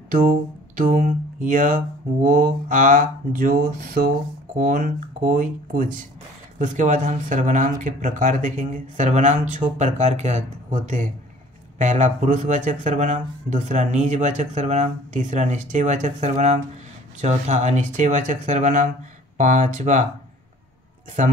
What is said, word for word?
तू, तुम, यह, वो, आ, जो, सो, कौन, कोई, कुछ। उसके बाद हम सर्वनाम के प्रकार देखेंगे। सर्वनाम छह प्रकार के होते हैं। पहला पुरुषवाचक सर्वनाम, दूसरा निजवाचक सर्वनाम, तीसरा निश्चयवाचक सर्वनाम, चौथा अनिश्चयवाचक सर्वनाम, पांचवा